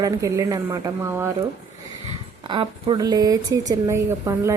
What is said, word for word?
వెళ్ళిండు అనమాట మా వారు. అప్పుడు లేచి చిన్న ఇక పనులు